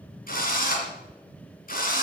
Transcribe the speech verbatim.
(no speech)